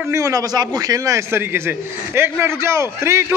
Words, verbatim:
नहीं होना, बस आपको खेलना है इस तरीके से। एक मिनट रुक जाओ, थ्री टू